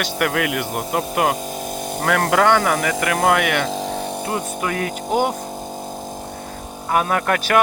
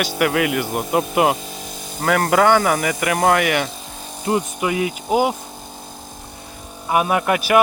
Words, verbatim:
Бачите, вилізло. Тобто мембрана не тримає. Тут стоїть оф, а накачав.